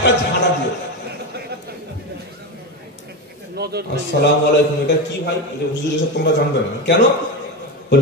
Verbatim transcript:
একটা ঝাড়া দিয়ে আসসালামু আলাইকুম, এটা কি ভাই? এটা হুজুর এসব তোমরা জানবে না কেন?